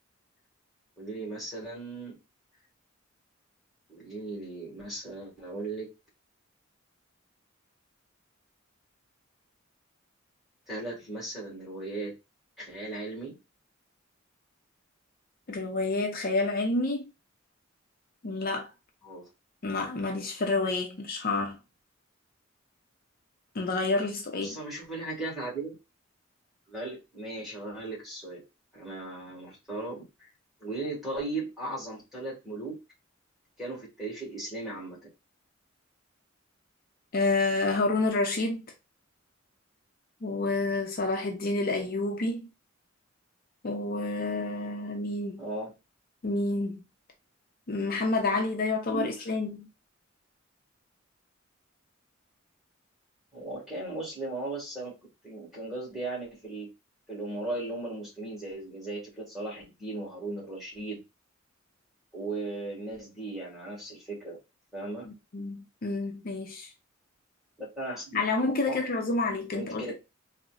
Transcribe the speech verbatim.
قولي لي مثلا قولي لي مثلا أقول لك ثلاث مثلا روايات خيال علمي. روايات خيال علمي؟ لا. اه. لا ماليش في الروايات، مش هعرف. نغير لي السؤال. أصلا بشوف إن إحنا كده تعادل. غير- ماشي هغير لك السؤال. أنا محترم. قولي لي طيب أعظم ثلاث ملوك كانوا في التاريخ الإسلامي عامة. آه هارون الرشيد وصلاح الدين الأيوبي ومين اه. مين محمد علي ده يعتبر إسلامي. هو كان مسلم اه، بس انا كنت كان قصدي يعني في ال... في الامراء اللي هم المسلمين، زي زي فكره صلاح الدين وهارون الرشيد والناس دي، يعني على نفس الفكره. فاهمه؟ مم. مم، ماشي. بس انا هسألك على العموم كده كده نقطة. العزومة عليك، انت انت كده قلت.